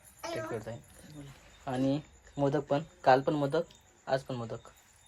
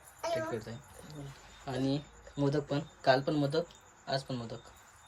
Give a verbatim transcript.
TET करत आहे. आणि मोदक पण, काल पण मोदक, आज पण मोदक.